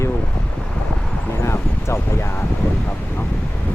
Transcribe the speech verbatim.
วิวแม่น้ำเจ้าพระยาครับเนาะ